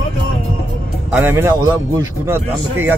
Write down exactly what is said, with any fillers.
انا من اولام گوش کنند هم که یک